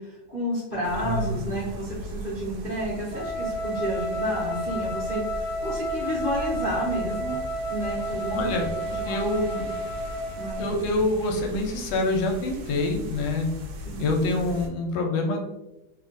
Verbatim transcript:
Com os prazos, né, que você precisa de entrega, você acha que isso podia ajudar, assim, a você conseguir visualizar mesmo, né, tudo Olha, de eu, eu, eu vou ser bem sincero, eu já tentei, né, eu tenho um, um problema